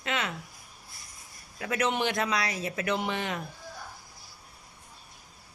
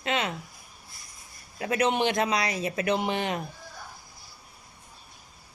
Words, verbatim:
อ่าแล้วไปดมมือทำไมอย่าไปดมมือ